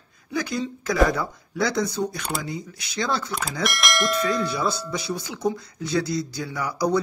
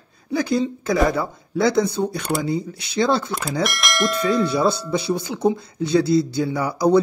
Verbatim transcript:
لكن كالعادة لا تنسوا إخواني الاشتراك في القناة وتفعيل الجرس باش يوصلكم الجديد ديالنا أول